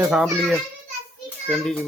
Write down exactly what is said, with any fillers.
ਸਾਂਭ ਲਈ ਹੈ ਕਹਿੰਦੀ ਜੀ।